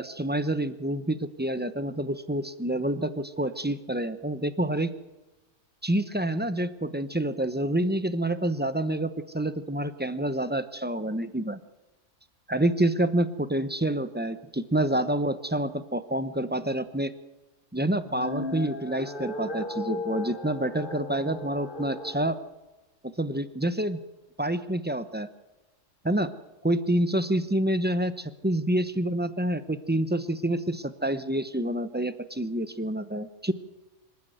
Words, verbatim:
Customiser improve भी तो किया जाता है, मतलब उसको उस लेवल तक उसको अचीव करा जाता है। देखो हर एक चीज का है ना जो एक पोटेंशियल होता है, जरूरी नहीं कि तुम्हारे पास ज्यादा मेगापिक्सल है तो तुम्हारा कैमरा ज्यादा अच्छा होगा, नहीं भाई। हर एक चीज का अपना पोटेंशियल होता है कि कितना ज्यादा वो अच्छा मतलब परफॉर्म कर पाता है और अपने जो है ना पावर को यूटिलाइज कर पाता है चीजों को, और जितना बेटर कर पाएगा तुम्हारा उतना अच्छा मतलब रि- जैसे बाइक में क्या होता है है ना, कोई तीन सौ सीसी में जो है छत्तीस बीएचपी बनाता है, कोई तीन सौ सीसी में सिर्फ सत्ताईस बीएचपी बनाता है या पच्चीस बीएचपी बनाता है, क्यों?